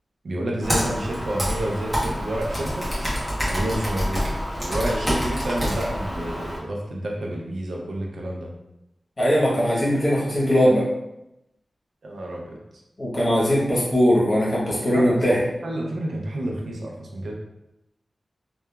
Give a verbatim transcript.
بيقول لك ازاي تعمل شركه وهميه وازاي تشوف ورق شركه وهو مش موجود. ورق الشركه دي بتعمل بقى اضافه الدخل بالفيزا وكل الكلام ده. ايوه، ما كانوا عايزين مئتين وخمسين دولار بقى، يا نهار ابيض. وكانوا عايزين باسبور، وانا كان باسبوري منتهي. حل الفكره كان في حل رخيص ارخص من كده.